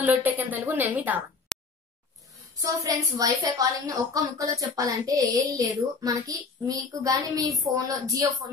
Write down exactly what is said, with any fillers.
Download take इन तेलुगु నేను మీ Dhawan. So friends, wifi calling ని ఒక్క ముక్కలో చెప్పాలంటే ఏం లేదు. మనకి మీకు గానీ మీ ఫోన్ లో జియో ఫోన్